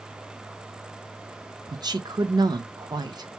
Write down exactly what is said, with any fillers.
But she could not quite.